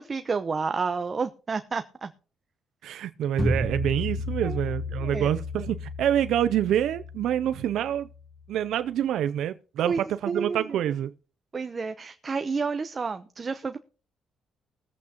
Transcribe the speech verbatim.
fica: "Uau". Não, mas é, é bem isso mesmo. É, é um É, negócio, tipo assim, é legal de ver, mas no final não é nada demais, né? Dava pra pois ter fazendo outra é, coisa. pois é. Tá, e olha só, tu já foi